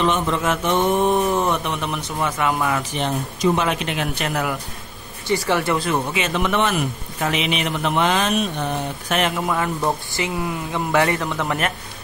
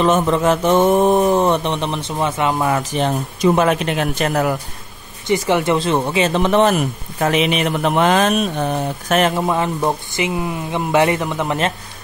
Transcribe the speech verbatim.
Warahmatullahi wabarakatuh. Teman-teman semua, selamat siang. Jumpa lagi dengan channel Ciskal Jausu. Oke teman-teman, kali ini teman-teman uh, saya akan unboxing kembali teman-teman ya.